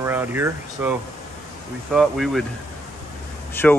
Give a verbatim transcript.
around here, so we thought we would show